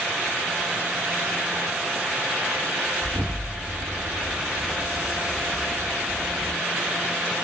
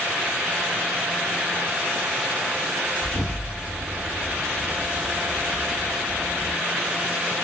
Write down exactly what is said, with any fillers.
(no speech)